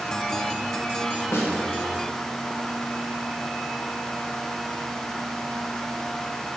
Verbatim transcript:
(no speech)